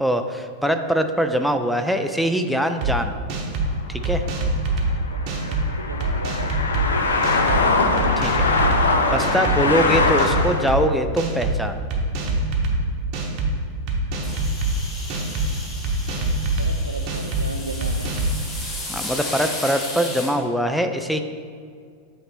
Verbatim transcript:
परत परत पर जमा हुआ है, इसे ही ज्ञान जान। ठीक है, ठीक है। बस्ता खोलोगे तो उसको जाओगे तुम पहचान। मतलब परत परत पर जमा हुआ है, इसे